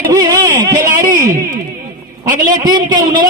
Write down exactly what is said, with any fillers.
भी है खिलाड़ी अगले टीम के